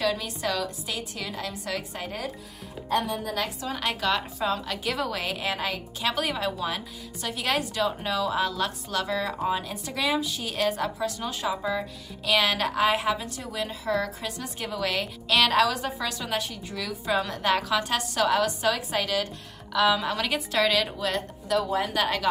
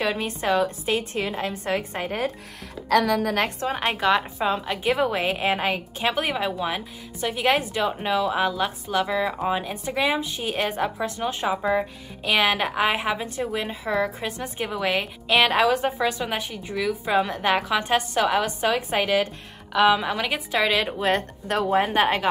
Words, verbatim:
showed me, so stay tuned. I'm so excited. And then the next one I got from a giveaway, and I can't believe I won. So if you guys don't know uh, Lux Lover on Instagram, she is a personal shopper, and I happened to win her Christmas giveaway, and I was the first one that she drew from that contest, so I was so excited. Um, I'm gonna get started with the one that I got